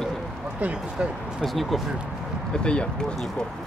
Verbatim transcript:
А кто не пускает? Поздняков. Это я, Поздняков.